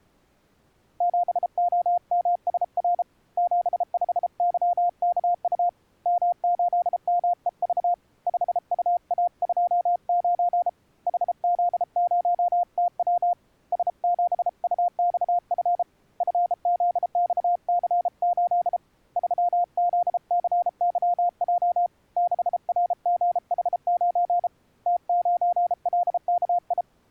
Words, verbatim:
(no speech)